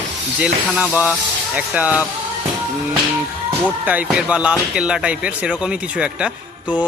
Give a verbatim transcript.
জেলখানা বা একটা কোর্ট টাইপের বা লাল কেল্লা টাইপের সেরকমই কিছু একটা। তো